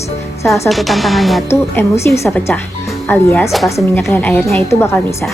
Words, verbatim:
Salah satu tantangannya tuh emosi bisa pecah, alias fase minyak dan airnya itu bakal misah.